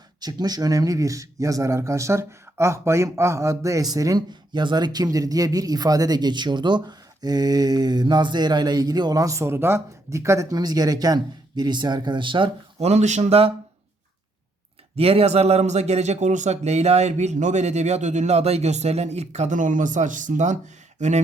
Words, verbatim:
çıkmış önemli bir yazar arkadaşlar. Ah Bayım Ah adlı eserin yazarı kimdir diye bir ifade de geçiyordu. Ee, Nazlı Era ile ilgili olan soruda dikkat etmemiz gereken birisi arkadaşlar. Onun dışında diğer yazarlarımıza gelecek olursak Leyla Erbil Nobel Edebiyat Ödülü'ne aday gösterilen ilk kadın olması açısından önemli